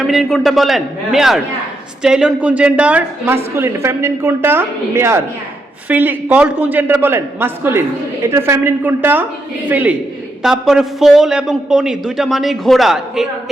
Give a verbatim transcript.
Feminine কোনটা বলেন? মেয়ার। স্টেলিয়ন কোন জেন্ডার? মাস্কুলিন। ফেমিনিন কোনটা? মেয়ার। ফিলি কল্ট কোন জেন্ডার বলেন? মাস্কুলিন। এটার ফেমিনিন কোনটা? ফিলি। তারপরে ফোল এবং পনি দুইটা মানে ঘোড়া।